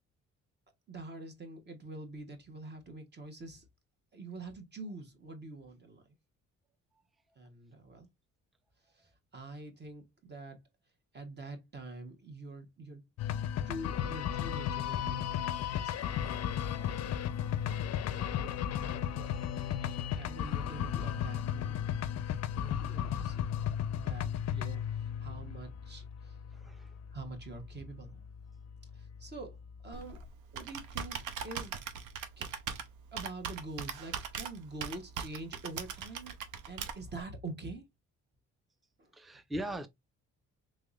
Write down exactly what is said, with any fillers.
The hardest thing it will be that you will have to make choices. You will have to choose what do you want in life. And uh, well, I think that at that time you're you're too you're how much how much you are capable of. So, um, what do you think is about the goals? Like, can goals change over time, and is that okay? Yeah,